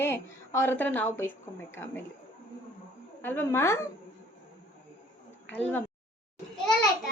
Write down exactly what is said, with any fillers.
ಅವ್ರ ಹತ್ರ ನಾವು ಬೈಸ್ಕೊಬೇಕು ಆಮೇಲೆ, ಅಲ್ವಮ್ಮ? ಅಲ್ವಮ್ಮ?